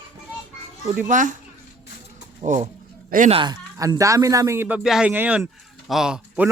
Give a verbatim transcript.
O, di ba? Oh, ayun na. Ang dami naming ibabiyahe ngayon. Oh, puno